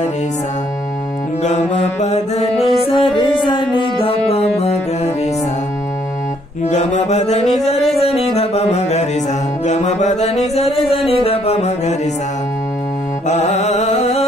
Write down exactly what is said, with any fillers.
रे सा ग म प ध नि सा रे सा नि ध प म ग रे सा ग म प ध नि सा रे सा नि ध प म ग रे सा ग म प ध नि सा रे सा नि ध प म ग रे सा।